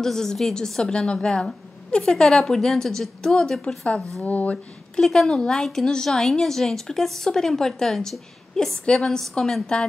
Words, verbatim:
todos os vídeos sobre a novela e ficará por dentro de tudo. E por favor, clica no like, no joinha, gente, porque é super importante. E escreva nos comentários